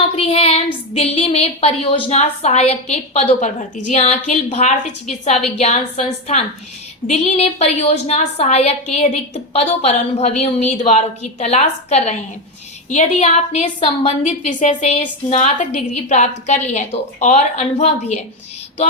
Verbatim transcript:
नौकरी है एम्स दिल्ली में परियोजना सहायक के पदों पर भर्ती। जी हाँ, अखिल भारतीय चिकित्सा विज्ञान संस्थान दिल्ली ने परियोजना सहायक के रिक्त पदों पर अनुभवी उम्मीदवारों की तलाश कर रहे हैं। यदि आपने संबंधित विषय से स्नातक डिग्री प्राप्त कर ली है तो और अनुभव भी है तो